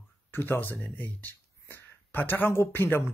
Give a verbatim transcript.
two thousand eight. Patakangopinda